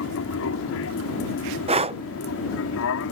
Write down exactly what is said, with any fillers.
(no speech)